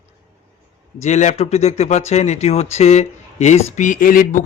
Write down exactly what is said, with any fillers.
যে ল্যাপটপটি দেখতে পাচ্ছেন এটি হচ্ছে এইচপি এলিটবুক